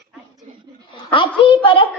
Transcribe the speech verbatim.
आजची परस्पर